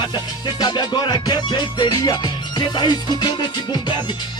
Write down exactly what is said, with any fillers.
Cê sabe agora que é periferia. Cê tá escutando esse boom bap?